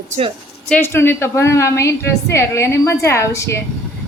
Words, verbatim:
જો ચેસ્ટુને તો ભણવામાં ઇન્ટરેસ્ટ છે એટલે એને મજા આવશે.